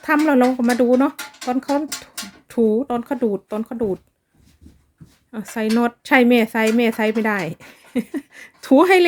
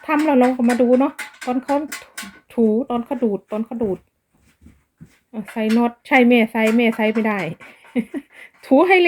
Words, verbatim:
ทำแล้วเราก็มาดูเนาะตอนเขาถูตอนเขาดูดตอนเขาดูดใส่น็อตใช่แม่ใส่แม่ใส่ไม่ได้ถูให้